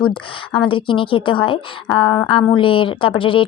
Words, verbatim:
দুধ আমাদের কিনে খেতে হয় আমুলের, তারপরে রেড